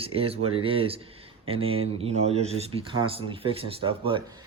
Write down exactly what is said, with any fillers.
is what it is. And then, you know, you'll just be constantly fixing stuff. But